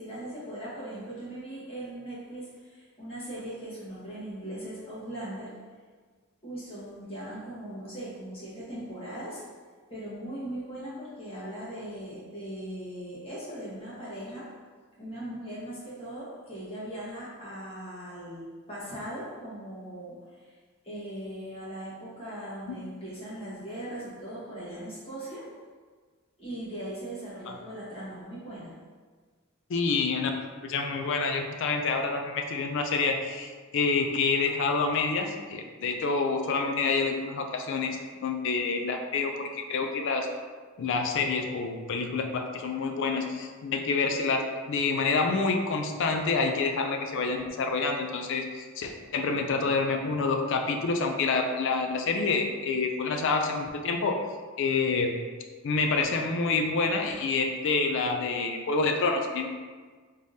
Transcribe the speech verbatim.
si se podrá. Por ejemplo, yo me vi en Netflix una serie que su nombre en inglés es Outlander. Uy, son ya como, no sé, como siete temporadas, pero muy, muy buena porque habla de, de eso, de una pareja, una mujer más que todo, que ella viaja al pasado, como eh, a la época donde empiezan las guerras y todo, por allá en Escocia, y de ahí se desarrolla toda la trama, muy buena. Sí, no, se escucha muy buena. Yo justamente ahora también me estoy viendo una serie eh, que he dejado a medias. Eh, de hecho, solamente hay algunas ocasiones donde las veo porque creo que las, las series o películas que son muy buenas hay que vérselas de manera muy constante, hay que dejarla que se vayan desarrollando. Entonces, siempre me trato de verme uno o dos capítulos, aunque la, la, la serie eh, fue lanzada hace mucho tiempo. Eh, me parece muy buena y es de la de Juego de Tronos. ¿Sí?